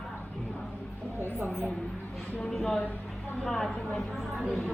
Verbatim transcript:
สองหนึ่งมันมีรอยพาดใช่ไหม